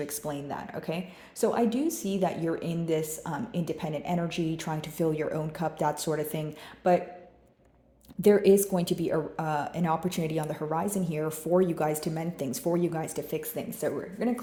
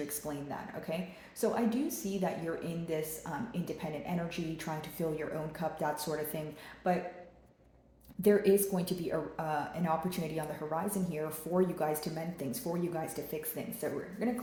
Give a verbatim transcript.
explain that, okay? So I do see that you're in this um, independent energy, trying to fill your own cup, that sort of thing, but there is going to be a, uh, an opportunity on the horizon here for you guys to mend things, for you guys to fix things. So we're going to